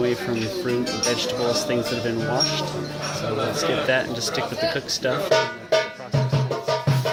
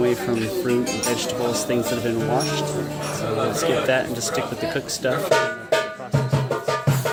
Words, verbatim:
Away from fruit and vegetables, things that have been washed. So let's skip that and just stick with the cooked stuff.